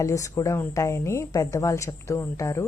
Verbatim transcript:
Values కూడా ఉంటాయని పెద్దవాళ్ళు చెప్తూ ఉంటారు.